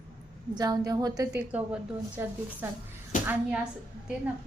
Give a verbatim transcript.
जाऊन द्या, होतं ते कवर दोन चार दिवसात. आणि असं ते ना